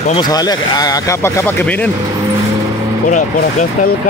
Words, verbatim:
Vamos a darle acá para acá para que miren. Por, por acá está el